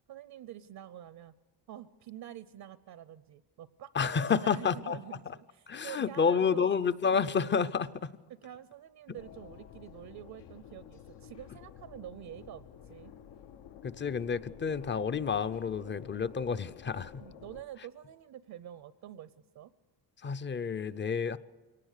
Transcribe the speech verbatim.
선생님들이 지나가고 나면 어, 빛날이 지나갔다라든지 뭐 빵빵이 지나갔다라든지 그렇게 너무, 하면 너무 불쌍하다. 그렇게 하면 선생님들을 좀 우리끼리 놀리고 했던 기억이 있어. 지금 생각하면 너무 예의가 없지. 그치, 근데 그때는 다 어린 마음으로도 되게 놀렸던 거니까. 음, 너네는 또 선생님들 별명 어떤 거 있었어? 사실 내